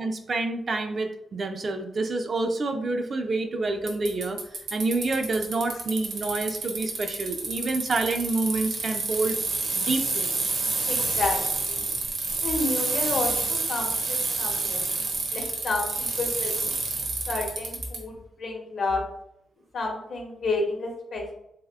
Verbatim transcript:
and spend time with themselves. This is also a beautiful way to welcome the year. A new year does not need noise to be special. Even silent moments can hold deep meaning. Exactly. And New Year also comes with some myths. Like some people believe certain food bring luck, something wearing a special